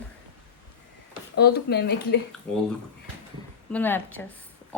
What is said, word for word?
Olduk mu emekli? Olduk. Bunu yapacağız.